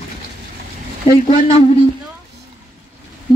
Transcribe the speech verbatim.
el cual nos brindó